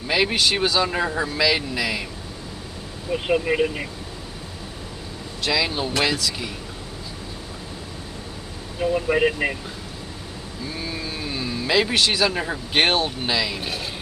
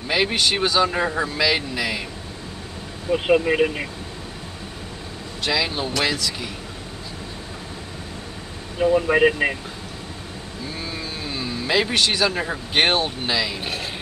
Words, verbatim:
Maybe she was under her maiden name. What's her maiden name? Jane Lewinsky. No one by that name. Mm, maybe she's under her guild name.